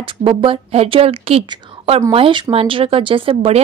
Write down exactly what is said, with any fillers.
Babbar, hazel कीच और महेश मांजरेकर जैसे बढ़िया